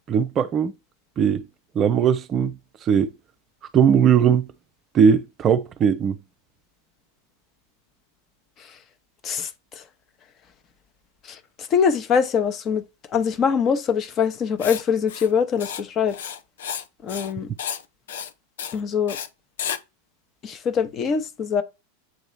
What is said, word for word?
Blindbacken, B. Lammrösten, C. Stummrühren, D. Taubkneten. Das, das Ding ist, ich weiß ja, was du mit an sich machen musst, aber ich weiß nicht, ob eins von diesen vier Wörtern das beschreibt. Ähm, also, ich würde am ehesten sagen,